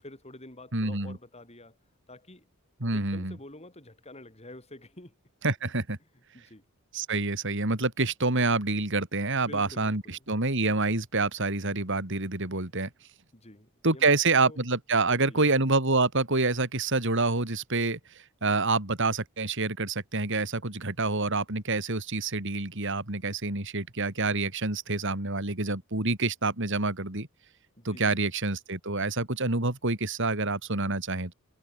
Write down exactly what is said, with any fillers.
फिर थोड़े दिन बाद हुँ, थोड़ा और हुँ। बता दिया, ताकि हुँ, हुँ, एकदम से हुँ। बोलूँगा तो झटका ना लग जाए उससे कहीं। जी, सही है, सही है। मतलब किश्तों में आप डील करते हैं, आप बिल्कुल, आसान बिल्कुल। किश्तों में ईएमआईज़ पे आप सारी-सारी बात धीरे-धीरे बोलते हैं। जी, तो ईएमआईज़ कैसे पे आप तो मतलब क्या अगर कोई जी, अनुभव हो आपका, कोई ऐसा किस्सा जुड़ा हो जिस पे अ, आप बता सकते हैं, शेयर कर सकते हैं कि ऐसा कुछ घटा हो और आपने कैसे उस चीज़ से डील किया? आपने कैसे इनिशिएट किया? क्या रिएक्शंस थे सामने वाले के जब पूरी किश्त आपने जमा कर दी, तो जी, क्या जी। रिएक्शंस थे? तो ऐसा कुछ अनुभव, कोई किस्सा अगर आप सुनाना चाहें तो?